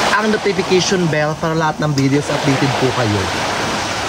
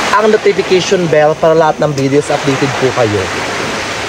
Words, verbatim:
ang notification bell para lahat ng videos updated po kayo.